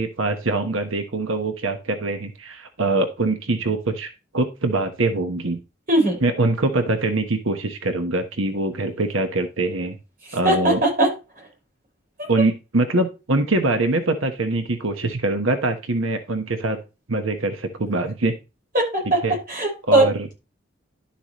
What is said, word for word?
के पास जाऊँगा, देखूँगा वो क्या कर रहे हैं। अ, उनकी जो कुछ गुप्त बातें होंगी, हुँ, हुँ। मैं उनको पता करने की कोशिश करूँगा कि वो घर पे क्या करते हैं। अ, उन मतलब उनके बारे में पता करने की कोशिश करूँगा ताकि मैं उनके साथ मज़े कर सकूँ बाद में, ठीक है? और ओके।